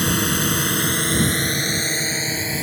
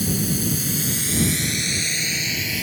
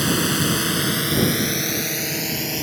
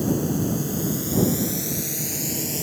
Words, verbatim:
(no speech)